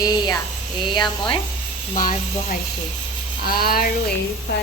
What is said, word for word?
এয়া এয়া মই মাছ বহাইছোঁ আৰু এইফালে